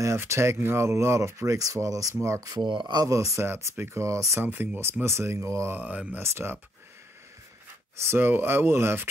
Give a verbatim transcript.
I have taken out a lot of bricks for this mug for other sets because something was missing or I messed up. So I will have